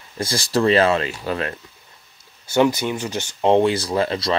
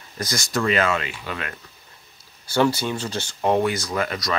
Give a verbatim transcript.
It's just the reality of it. Some teams will just always let a driver